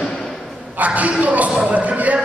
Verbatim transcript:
Aquí todos los